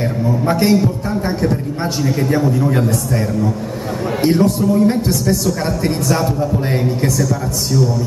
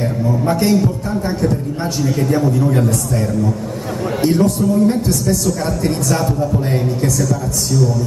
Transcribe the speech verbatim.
ma che è importante anche per l'immagine che diamo di noi all'esterno. Il nostro movimento è spesso caratterizzato da polemiche, separazioni,